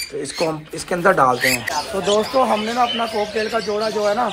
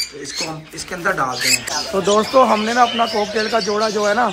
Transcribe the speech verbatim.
तो इसको हम इसके अंदर डालते हैं। तो दोस्तों हमने ना अपना कॉकटेल का जोड़ा जो है ना